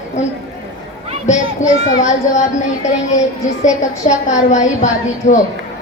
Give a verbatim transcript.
उन कोई सवाल जवाब नहीं करेंगे जिससे कक्षा कार्रवाई बाधित हो।